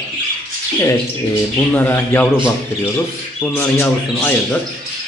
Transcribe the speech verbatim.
Evet, e, bunlara yavru baktırıyoruz. Bunların yavrusunu ayırdık.